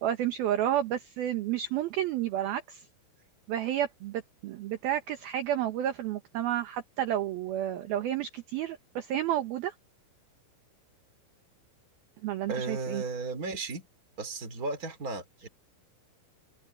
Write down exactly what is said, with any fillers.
وهتمشي وراها، بس مش ممكن يبقى العكس. وهي بت... بتعكس حاجة موجودة في المجتمع، حتى لو لو هي مش كتير بس هي موجودة. ولا انت شايف ايه؟ آه ماشي. بس دلوقتي احنا